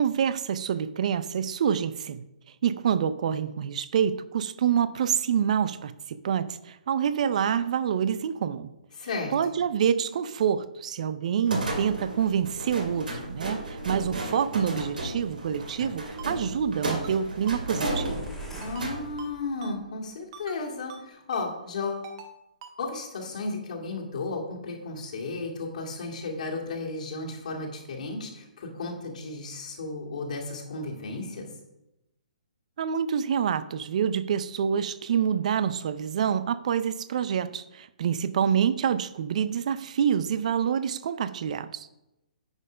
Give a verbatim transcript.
Conversas sobre crenças surgem sim, e quando ocorrem com respeito, costumam aproximar os participantes ao revelar valores em comum. Certo. Pode haver desconforto se alguém tenta convencer o outro, né? Mas o foco no objetivo coletivo ajuda a manter o clima positivo. Ah, com certeza. Ó, já houve situações em que alguém mudou algum preconceito ou passou a enxergar outra religião de forma diferente por conta disso ou dessas convivências? Há muitos relatos, viu, de pessoas que mudaram sua visão após esses projetos, principalmente ao descobrir desafios e valores compartilhados.